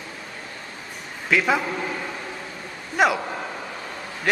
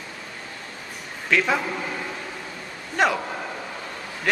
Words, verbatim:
Pipa? No.